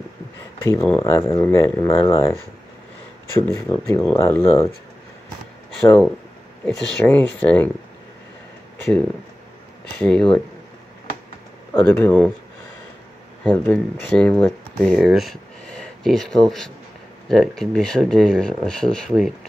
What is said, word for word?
people I've ever met in my life. Truly people I loved. So, it's a strange thing to see what other people have been seeing with the years. These folks that can be so dangerous are so sweet